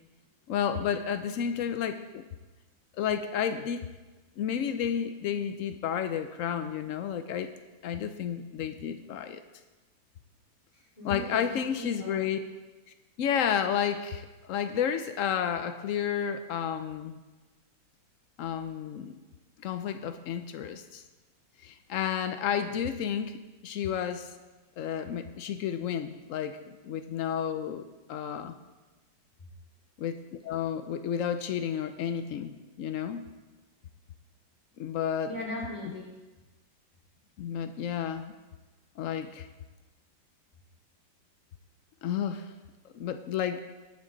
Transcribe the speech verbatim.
Well, but at the same time, like like I did, maybe they they did buy the crown, you know. Like I I do think they did buy it. Like I think she's great. Yeah, like like there is a, a clear um um conflict of interests, and I do think she was uh, ma- she could win, like with no uh with no wi- without cheating or anything, you know. Yeah, But definitely. but yeah, like oh, but like.